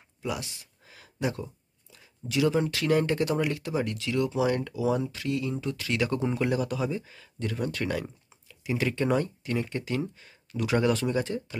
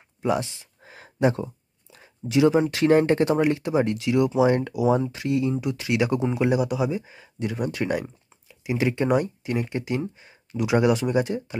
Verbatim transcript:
Plus দেখো zero point three নাইনটাকে তো আমরা লিখতে পারি zero point one three into three, দেখো গুণ করলে কত হবে জিরো পয়েন্ট থ্রি নাইন। তিন তিরিককে নয়, তিন এককে তিন, দুটো আগে দশমিক আছে, তাহলে